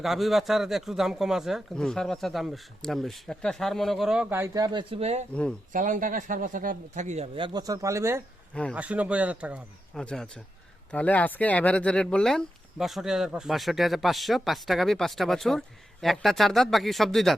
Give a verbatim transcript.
গাভী বাচ্চার একটু দাম কম আছে, কিন্তু সার বাচ্চার দাম বেশি। দাম বেশি। একটা সার মনে করো গাইটা বেচবে চালান টাকা, সার বাচ্চাটা থাকি যাবে, এক বছর পালিবে আশি নব্বই হাজার টাকা হবে। আচ্ছা আচ্ছা, তাহলে আজকে এভারেজ রেট বললেন বাষট্টি হাজার পাঁচশো বাষট্টি হাজার পাঁচশো পাঁচটা গাভী পাঁচটা বাছুর, একটা চার দাঁত, বাকি সব দুই দাঁত।